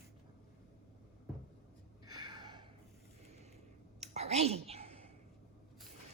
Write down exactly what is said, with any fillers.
Alrighty.